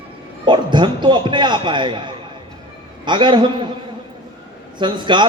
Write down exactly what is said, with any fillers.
और धन तो अपने आप आएगा अगर हम संस्कार